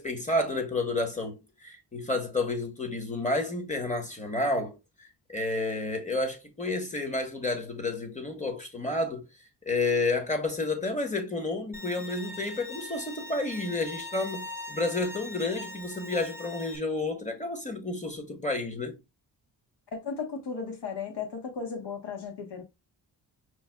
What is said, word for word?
pensado, né, pela duração, em fazer talvez um turismo mais internacional, é, eu acho que conhecer mais lugares do Brasil que eu não estou acostumado é, acaba sendo até mais econômico e ao mesmo tempo é como se fosse outro país, né? A gente tá, no- o Brasil é tão grande que você viaja para uma região ou outra e acaba sendo como se fosse outro país, né? É tanta cultura diferente, é tanta coisa boa para a gente ver.